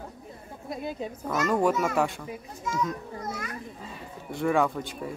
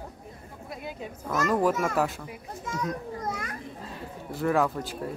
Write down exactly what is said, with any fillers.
А, ну вот Наташа. Жирафочкой.